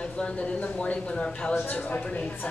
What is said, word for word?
I've learned that in the morning when our palates are open and